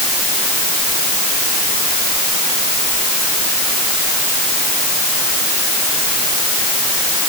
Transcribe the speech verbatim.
(no speech)